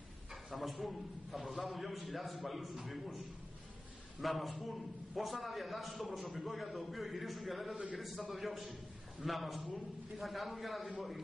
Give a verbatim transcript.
Θα μας πούν, θα προσλάβουν δυόμισι χιλιάδες υπαλλήλους στους Δήμους. Να μας πούν πώς θα αναδιατάσσουν το προσωπικό για το οποίο γυρίζουν και λένε το γυρίσει θα το διώξει. Να μας πούν τι θα κάνουν για να, δημο...